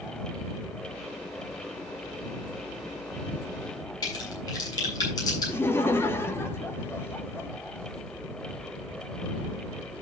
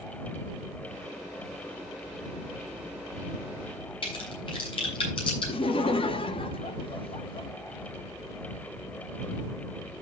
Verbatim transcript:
(no speech)